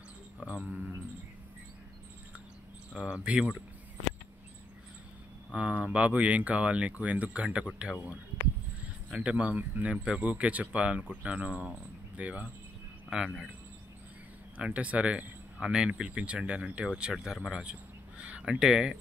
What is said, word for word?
భీముడు, బాబు ఏం కావాలి నీకు, ఎందుకు గంట కొట్టావు అని అంటే మా నేను ప్రభువుకే చెప్పాలనుకుంటున్నాను దేవా అని అన్నాడు. అంటే సరే అన్నయ్యని పిలిపించండి అని అంటే వచ్చాడు ధర్మరాజు. అంటే